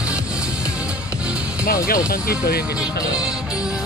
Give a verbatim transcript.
那我叫我上去表演给你看了。